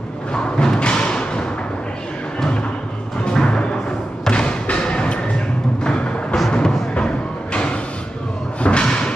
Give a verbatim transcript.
(no speech)